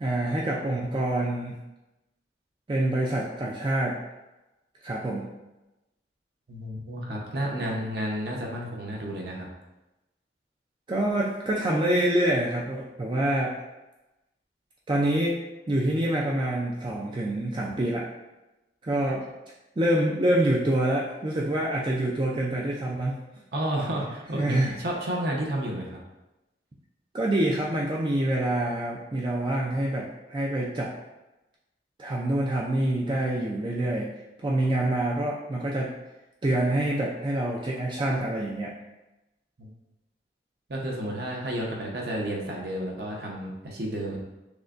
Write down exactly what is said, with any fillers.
ให้กับองค์กรเป็นบริษัทต่างชาติครับผมโอ้ครับน่างานงานน่าจะมั่นคงน่าดูเลยนะครับก็ก็ทำเรื่อยๆครับแบบว่า ตอนนี้อยู่ที่นี่มาประมาณสองถึงสามปีละก็เริ่มเริ่มอยู่ตัวแล้วรู้สึกว่าอาจจะอยู่ตัวเกินไปด้วยซ้ำมั้งอ๋อโอเคชอบชอบงานที่ทำอยู่ไหมครับก็ดีครับมันก็มีเวลามีเราว่างให้แบบให้ไปจัดทำนู่นทำนี่ได้อยู่เรื่อยๆพอมีงานมาก็มันก็จะเตือนให้แบบให้เราเทคแอคชั่นอะไรอย่างเงี้ยก็คือสมมติถ้าถ้าย้อนกลับไปก็จะเรียนสายเดิมแล้วก็ทำอาชีพเดิม